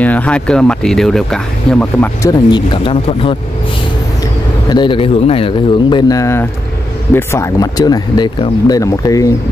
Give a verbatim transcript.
hai cơ mặt thì đều đều cả, nhưng mà cái mặt trước là nhìn cảm giác nó thuận hơn. Ở đây là cái hướng này là cái hướng bên bên phải của mặt trước này. Đây đây là một cái